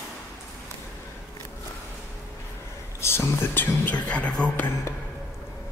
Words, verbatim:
Some of the tombs are kind of opened.